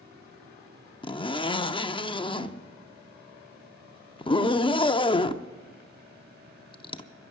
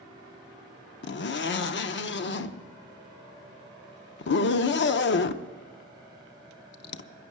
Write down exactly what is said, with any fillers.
(no speech)